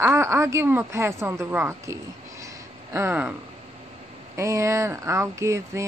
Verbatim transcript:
I, I'll give them a pass on the Rocky. Um, and I'll give them